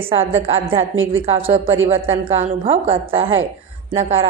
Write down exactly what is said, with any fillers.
साधक आध्यात्मिक विकास और परिवर्तन का अनुभव करता है। नकारात्मक